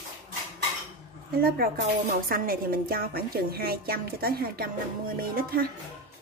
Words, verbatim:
Cái lớp rau câu màu xanh này thì mình cho khoảng chừng hai trăm cho tới hai trăm năm mươi mi li lít ha.